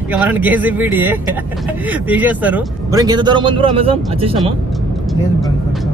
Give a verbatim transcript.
ఇక మనం కేసీపీడి తీసేస్తారు. బ్రో ఇంకెంత దూరం ఉంది బ్రో అమెజాన్ వచ్చేసినామా? లేదు